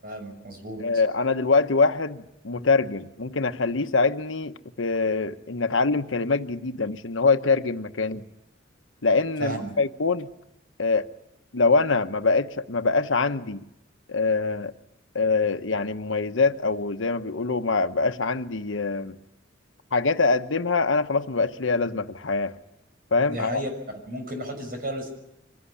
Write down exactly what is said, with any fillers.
فاهم مظبوط. آه، انا دلوقتي واحد مترجم، ممكن اخليه يساعدني في ان اتعلم كلمات جديده، مش ان هو يترجم مكاني. لان مهما فاهم. يكون، آه، لو انا ما بقتش ما بقاش عندي آه، آه، يعني مميزات، او زي ما بيقولوا ما بقاش عندي آه، حاجات اقدمها، انا خلاص ما بقاش ليا لازمه في الحياه. فاهم؟ دي حقيقة، ممكن نحط الذكاء